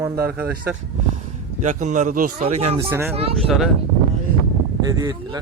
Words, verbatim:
Şu anda arkadaşlar yakınları, dostları kendisine o kuşları hediye ettiler.